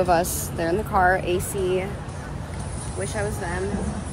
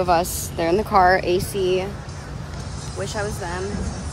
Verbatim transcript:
Of us, they're in the car, A C. Wish I was them.